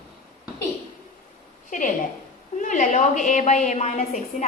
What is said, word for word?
T. ശരിയല്ലേ? ഒന്നുമില്ല, log A by A minus എക്സിന്